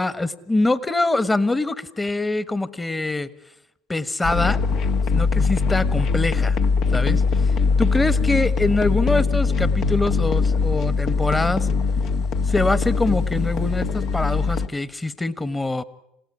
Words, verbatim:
Ah, es no creo, o sea, no digo que esté como que pesada, sino que sí está compleja, ¿sabes? ¿Tú crees que en alguno de estos capítulos o, o temporadas se base como que en alguna de estas paradojas que existen como